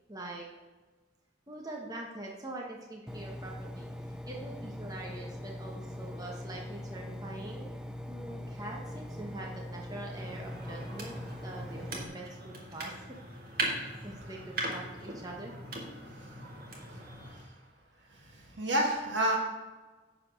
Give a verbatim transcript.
Like, move that blanket so I can sleep here properly. It would be hilarious but also uh, slightly terrifying. Mm, cats seem to have that natural air of gentlemen uh, the other pets would pass since they could talk to each other. Yeah,